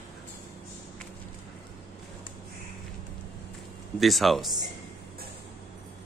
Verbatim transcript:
this house.